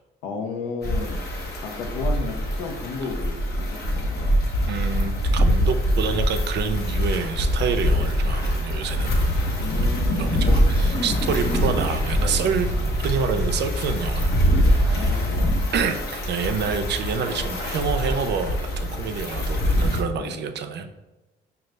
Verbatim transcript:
어, 아까 좋아하는 수영 감독. 음, 감독보다는 약간 그런 류의 스타일의 영화를 좋아하거든요, 요새는. 음. 좀 스토리 풀어나가고 약간 썰, 흔히 말하는 썰 푸는 영화. 옛날, 옛날에 지금 행어, 행어버 같은 코미디 영화도 그런 방식이었잖아요.